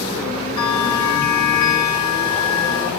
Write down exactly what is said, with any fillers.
(no speech)